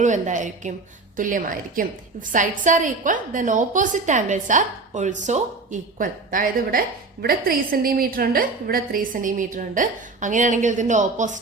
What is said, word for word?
എന്തായിരിക്കും? തുല്യമായിരിക്കും. If sides are equal, then opposite angles are also equal. അതായത് ഇവിടെ ഇവിടെ ത്രീ സെന്റിമീറ്റർ ഉണ്ട്, ഇവിടെ ത്രീ സെന്റിമീറ്റർ ഉണ്ട്. അങ്ങനെയാണെങ്കിൽ ഇതിന്റെ ഓപ്പോസിറ്റ്